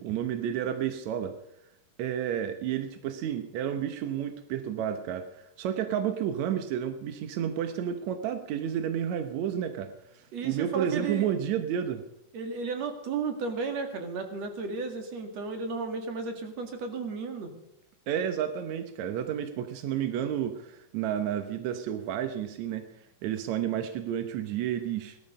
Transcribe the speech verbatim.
O nome dele era Beisola. É, e ele, tipo assim, era um bicho muito perturbado, cara. Só que acaba que o hamster é um bichinho que você não pode ter muito contato, porque às vezes ele é meio raivoso, né, cara? E o meu, por exemplo, ele, mordia o dedo. Ele, ele é noturno também, né, cara? Na natureza, assim, então ele normalmente é mais ativo quando você tá dormindo. É, exatamente, cara, exatamente, porque se não me engano, na, na vida selvagem, assim, né, eles são animais que durante o dia eles